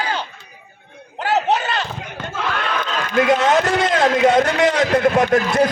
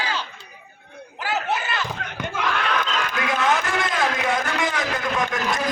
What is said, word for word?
மிக அருமையா மிக அருமையா பார்த்த